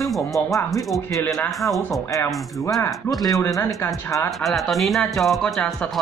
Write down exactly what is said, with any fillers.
ซึ่งผมมองว่าเฮ้ยโอเคเลยนะห้าโวลต์สองแอมป์ถือว่ารวดเร็วเลยนะในการชาร์จเอาล่ะตอนนี้หน้าจอก็จะสะท้อน